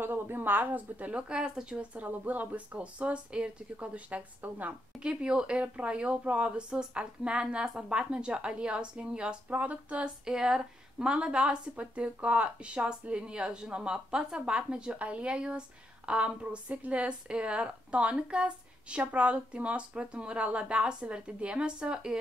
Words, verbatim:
Atrodo labai mažas buteliukas, tačiau jis yra labai labai skalsus ir tikiu, kad užteks ilgam. Kaip jau ir praėjau pro visus Alkmenės arbatmedžio aliejaus linijos produktus ir man labiausiai patiko šios linijos, žinoma, pats arbatmedžio aliejus, um, prausiklis ir tonikas. Šie produktai, mano supratimu, yra labiausiai verti dėmesio ir